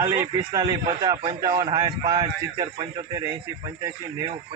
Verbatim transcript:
ચાલીસ પિસ્તાલીસ પચાસ પંચાવન સાઠ પાંચ સિત્તેર પંચોતેર એંસી પંચ્યાસી નેવું